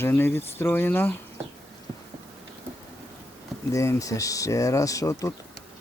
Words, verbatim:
Вже не відстроєна. Дивимося ще раз, що тут.